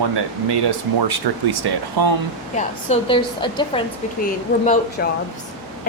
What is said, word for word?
one that made us more strictly stay at home. Yeah, so there's a difference between remote jobs